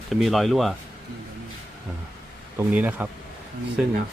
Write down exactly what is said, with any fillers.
จะมีรอยรั่วตรงนี้นะครับซึ่ง